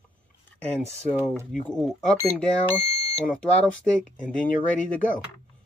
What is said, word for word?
And so you go up and down on a throttle stick, and then you're ready to go.